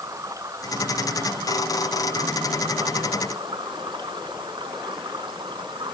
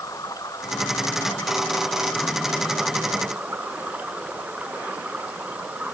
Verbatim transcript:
(no speech)